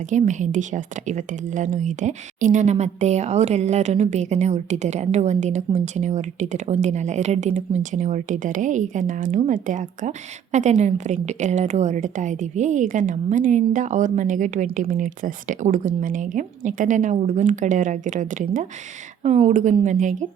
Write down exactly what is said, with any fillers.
ಹಾಗೆ ಮೆಹಂದಿ ಶಾಸ್ತ್ರ ಇವತ್ತೆಲ್ಲನೂ ಇದೆ. ಇನ್ನು ನಮ್ಮ ಅತ್ತೆ ಅವರೆಲ್ಲರೂ ಬೇಗನೆ ಹೊರಟಿದ್ದಾರೆ, ಅಂದರೆ ಒಂದು ದಿನಕ್ಕೆ ಮುಂಚೆನೇ ಹೊರಟಿದ್ದಾರೆ, ಒಂದಿನ ಅಲ್ಲ ಎರಡು ದಿನಕ್ಕೆ ಮುಂಚೆನೇ ಹೊರಟಿದ್ದಾರೆ. ಈಗ ನಾನು ಮತ್ತು ಅಕ್ಕ ಮತ್ತು ನನ್ನ ಫ್ರೆಂಡ್ ಎಲ್ಲರೂ ಹೊರಡ್ತಾ ಇದ್ದೀವಿ. ಈಗ ನಮ್ಮ ಮನೆಯಿಂದ ಅವ್ರ ಮನೆಗೆ ಟ್ವೆಂಟಿ ಮಿನಿಟ್ಸ್ ಅಷ್ಟೇ ಹುಡುಗನ ಮನೆಗೆ, ಯಾಕಂದರೆ ನಾವು ಹುಡುಗನ ಕಡೆಯವರಾಗಿರೋದ್ರಿಂದ ಹುಡುಗನ ಮನೆಗೆ